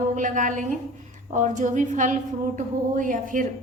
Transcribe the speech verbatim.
भोग लगा लेंगे। और जो भी फल फ्रूट हो या फिर